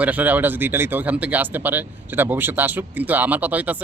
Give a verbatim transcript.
ওইটা সরে ওইটা যদি ইটালিতে ওইখান থেকে আসতে পারে সেটা ভবিষ্যতে আসুক, কিন্তু আমার কথা হইতাছে